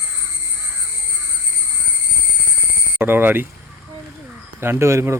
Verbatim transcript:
അവിടെ അവിടെ അടി രണ്ടുപേരും കൂടെ